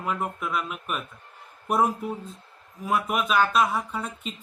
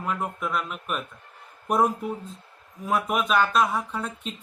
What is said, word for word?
डॉक्टरांना कळतं. परंतु महत्वाचा आता हा खडा किती